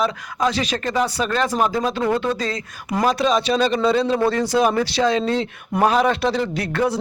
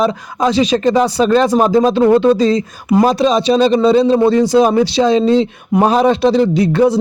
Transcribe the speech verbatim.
अशी शक्यता सगळ्याच माध्यमातून होत होती। मात्र अचानक नरेंद्र मोदींसह अमित शहा यांनी महाराष्ट्रातील दिग्गज